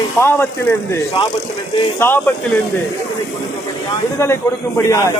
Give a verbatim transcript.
பாவத்திலிருந்து சாபத்திலிருந்து சாபத்திலிருந்து விடுதலை கொடுக்கும்படியாய்